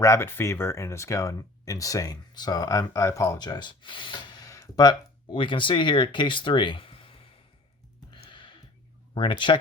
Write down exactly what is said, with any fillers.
rabbit fever and it's going insane. So I'm, I apologize. But we can see here, case three. We're going to check